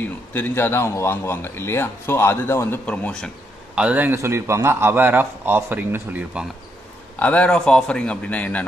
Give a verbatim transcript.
தெரிஞ்சாதான் அவங்க வாங்குவாங்க இல்லையா. ஸோ அதுதான் வந்து ப்ரொமோஷன். அதுதான் இங்கே சொல்லியிருப்பாங்க அவேர் ஆஃப் ஆஃபரிங்னு சொல்லியிருப்பாங்க. அவேர் ஆஃப் ஆஃபரிங் அப்படின்னா என்னன்னா